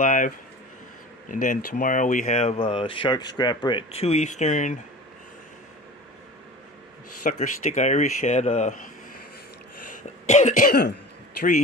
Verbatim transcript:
live. And then tomorrow we have uh, Shark Scrapper at two Eastern. Sucker Stick Irish at uh, three